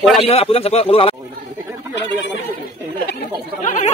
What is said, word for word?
Wala ina, apunan sa mga